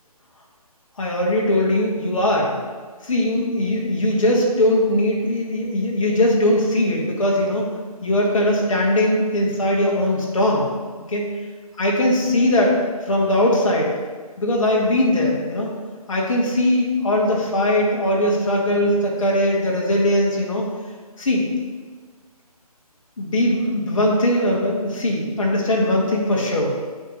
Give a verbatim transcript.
I already told you you are. See, you, you, you just don't need, you, you just don't see it because you know you are kind of standing inside your own storm. Okay, I can see that from the outside because I've been there. You know, I can see all the fight, all your struggles, the courage, the resilience. You know, see, be one thing. Uh, see, understand one thing for sure.